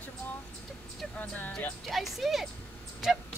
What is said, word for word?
On the... I see it. Yep.